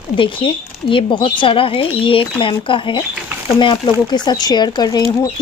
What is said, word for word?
देखिए ये बहुत सारा है, ये एक मैम का है तो मैं आप लोगों के साथ शेयर कर रही हूँ।